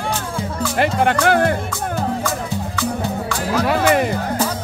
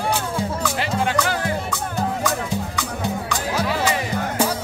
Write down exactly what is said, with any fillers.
¡Ey, para acá!